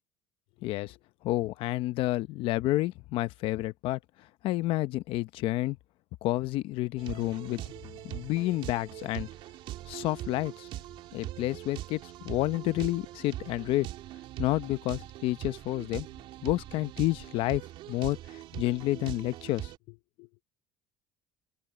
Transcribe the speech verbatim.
Yes. Oh, and the library, my favorite part. I imagine a giant, cozy reading room with bean bags and soft lights. A place where kids voluntarily sit and read, not because teachers force them. Books can teach life more gently than lectures.